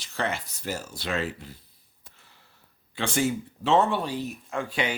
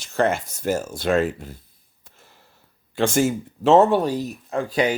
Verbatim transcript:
to Craftsville's, right? Because see, normally, okay,